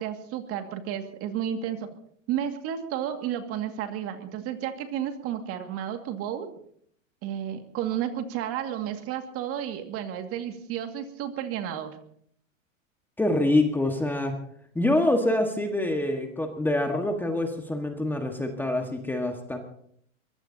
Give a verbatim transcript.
de azúcar porque es, es muy intenso. Mezclas todo y lo pones arriba. Entonces ya que tienes como que armado tu bowl, eh, con una cuchara lo mezclas todo y bueno, es delicioso y súper llenador. Qué rico, o sea, yo, o sea, así de, co- de arroz lo que hago es usualmente una receta ahora sí que basta.